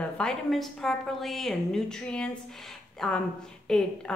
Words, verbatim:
the vitamins properly and nutrients. Um, it